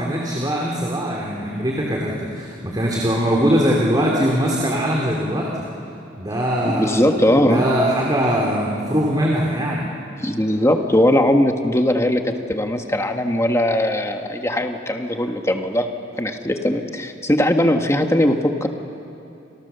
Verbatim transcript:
كانتش بقى انسى بقى يعني امريكا كانت ما كانتش تبقى موجوده زي دلوقتي وماسكه العالم زي دلوقتي. ده بالظبط اه ده حاجه مفروغ منها يعني. بالظبط، ولا عملة الدولار هي اللي كانت هتبقى ماسكة العالم ولا أي حاجة من الكلام ده كله، كان الموضوع كان هيختلف تماما. بس أنت عارف أنا في حاجة تانية بفكر